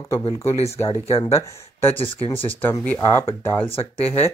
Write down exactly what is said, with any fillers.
तो बिल्कुल इस गाड़ी के अंदर टच स्क्रीन सिस्टम भी आप डाल सकते हैं।